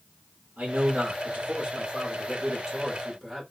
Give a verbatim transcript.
I know not, but to force my father to get rid of Tora through perhaps